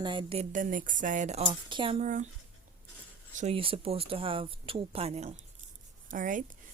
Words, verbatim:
And I did the next side off camera. So you're supposed to have two panel. All right,